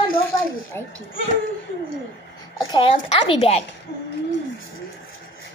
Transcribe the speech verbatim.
Nobody like it. Okay, I'll be back.